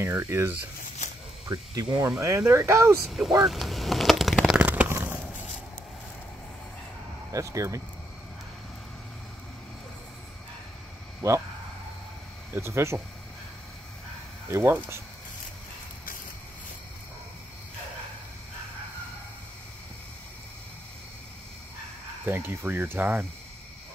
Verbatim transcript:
Here is pretty warm, and there it goes. It worked. That scared me. Well, it's official. It works. Thank you for your time.